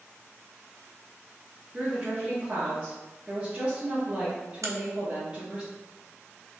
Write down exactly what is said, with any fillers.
Through the drifting clouds, there was just enough light to enable them to proceed.